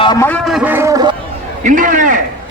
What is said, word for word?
மரியாதை செய்கிறோம். இந்தியனே